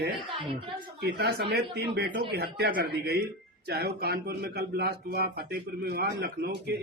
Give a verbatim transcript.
पिता समेत तीन बेटों की हत्या कर दी गई, चाहे वो कानपुर में कल ब्लास्ट हुआ, फतेहपुर में हुआ, लखनऊ के